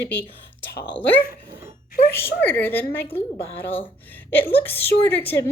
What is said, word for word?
to be taller or shorter than my glue bottle. It looks shorter to me.